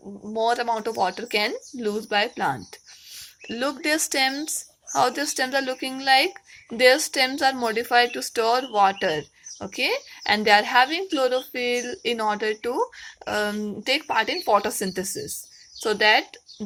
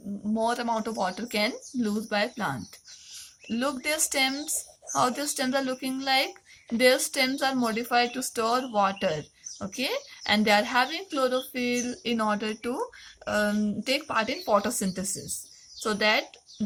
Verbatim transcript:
more amount of water can lose by plant. Look their stems, how their stems are looking like. Their stems are modified to store water, okay, and they are having chlorophyll in order to um, take part in photosynthesis, so that